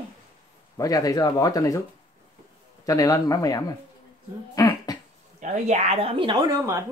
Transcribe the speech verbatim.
Bỏ ra thì sao? Bỏ chân này xuống. Chân này lên, má mày ẩm à. Trời ơi, già rồi, không gì nổi nữa, mệt.